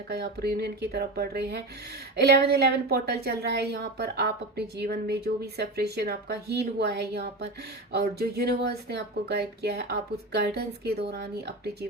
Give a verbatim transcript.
का यहाँ पर यूनियन की तरफ बढ़ रहे हैं। इलेवन इलेवन पोर्टल चल रहा है यहाँ पर। आप अपने जीवन में जो भी सेपरेशन आपका हील हुआ है यहाँ पर और जो यूनिवर्स ने आपको गाइड किया है, आप उस गाइडेंस के दौरान ही अपने जीवन